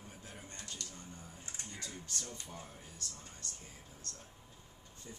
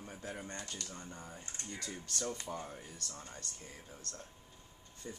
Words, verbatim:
My better matches on uh, YouTube so far is on Ice Cave. That was a fifty